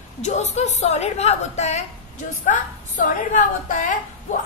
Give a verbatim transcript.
जो उसको सॉलिड भाग होता है जो उसका सॉलिड भाग होता है वो